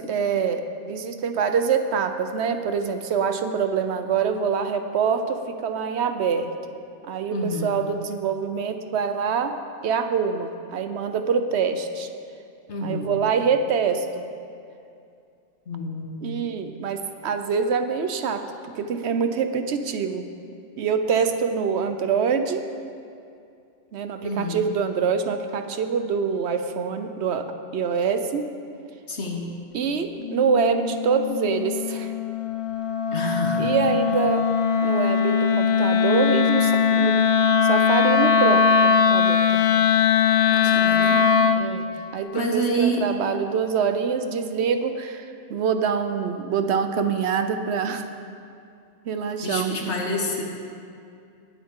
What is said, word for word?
é, existem várias etapas, né? Por exemplo, se eu acho um problema agora, eu vou lá, reporto, fica lá em aberto. Aí o uhum. pessoal do desenvolvimento vai lá e arruma, aí manda para o teste. Uhum. Aí eu vou lá e retesto. Uhum. E, mas às vezes é meio chato, porque tem, é muito repetitivo. E eu testo no Android, né, no aplicativo uhum. do Android, no aplicativo do iPhone, do iOS. Sim. E no web de todos eles. E ainda no web do computador e no, no Safari e no próprio computador. Aí tem esse aí... eu trabalho duas horinhas, desligo, vou dar, um, vou dar uma caminhada para relaxar. Deixa eu te parecer.